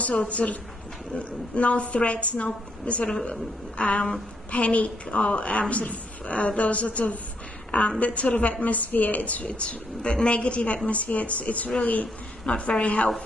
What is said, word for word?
So sort of no threats, no sort of um, panic or um, sort of uh, those sorts of um, that sort of atmosphere. It's it's the negative atmosphere. It's it's really not very helpful.